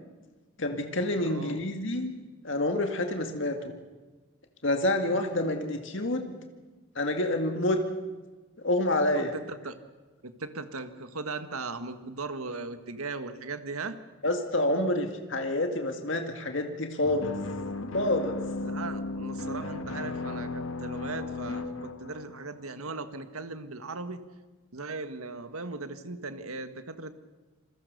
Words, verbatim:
كان بيتكلم انجليزي انا عمري في حياتي ما سمعته. رزعني واحده ماجنتيود انا جي... مت اغمى عليا. انت انت انت انت بتاخدها انت مقدار واتجاه والحاجات دي ها؟ يا اسطى عمري في حياتي ما سمعت الحاجات دي خالص خالص. لا انا الصراحه انت عارف انا كنت لغات فكنت دارس الحاجات دي، يعني هو لو كان اتكلم بالعربي زي باقي المدرسين تاني دكاتره